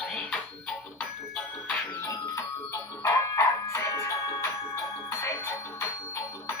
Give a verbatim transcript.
Sit. Sit.